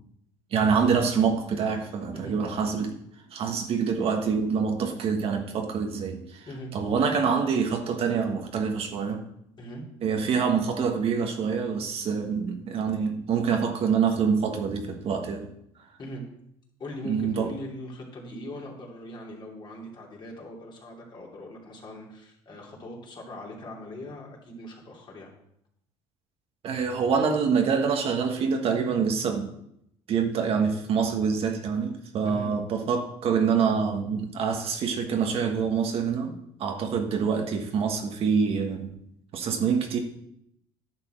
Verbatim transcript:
يعني عندي نفس الموقف بتاعك، فتقريبا حاسس بيك حاسس بيك دلوقتي لما التفكير يعني بتفكر ازاي. اهم، طب وانا كان عندي خطة تانية مختلفة شوية، اهم، هي فيها مخاطرة كبيرة شوية، بس آم، يعني ممكن أفكر إن أنا آخد المخاطرة دي في الوقت ده. اهم. قُل لي ممكن أمم، تقول لي طب الخطة دي إيه، وأنا أقدر يعني لو عندي تعديلات أو أقدر أساعدك أو أقدر أقول لك مثلًا آآ خطوات تسرّع عليك العملية، أكيد مش هاتأخر يعني. آه، هو أنا المجال اللي أنا شغال فيه ده تقريبا لسه بيبدأ يعني في مصر بالذات، يعني اهم، فبفكر إن أنا أسس فيه شركة ناشئة جوه مصر هنا. أعتقد دلوقتي في مصر في مستثمرين كتير